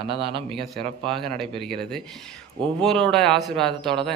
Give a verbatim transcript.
அன்னதானம் மிக சிறப்பாக நடைபெறுகிறது. ஒவ்வொருடைய ஆசீர்வாதத்தோடு தான்